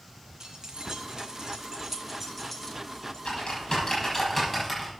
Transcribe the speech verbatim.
(no speech)